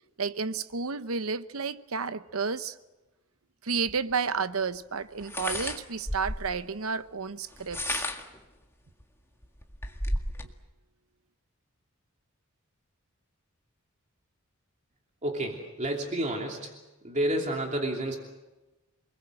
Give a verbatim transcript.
Like in school, we lived like characters created by others, but in college, we start writing our own scripts. Okay, let's be honest. There is another reason